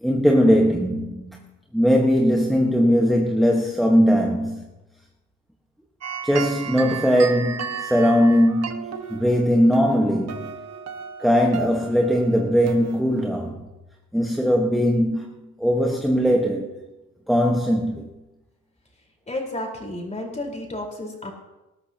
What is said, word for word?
intimidating. Maybe listening to music less sometimes. Just notifying, surrounding, breathing normally, kind of letting the brain cool down instead of being overstimulated constantly. Exactly. Mental detoxes